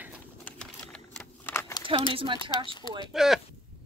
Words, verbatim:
Tony's my trash boy.